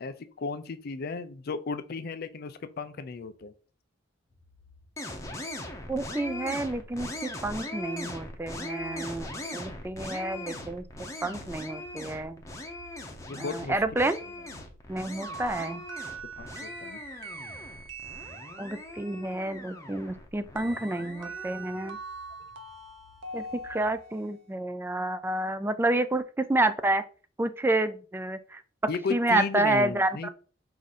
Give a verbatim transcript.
ऐसी कौन सी चीज है जो उड़ती है लेकिन उसके पंख नहीं होते? उड़ती है लेकिन उसके पंख नहीं होते हैं। उड़ती है लेकिन उसके पंख नहीं होते हैं। एरोप्लेन नहीं होता है। उड़ती है लेकिन उसके पंख नहीं होते हैं। ऐसी क्या चीज है यार? मतलब ये कुछ किस में आता है? कुछ पक्षी में आता है, जानवर